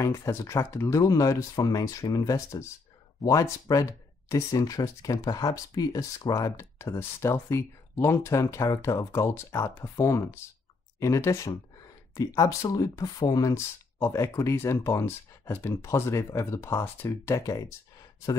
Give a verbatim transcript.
strength has attracted little notice from mainstream investors. Widespread disinterest can perhaps be ascribed to the stealthy, long-term character of gold's outperformance. In addition, the absolute performance of equities and bonds has been positive over the past two decades, so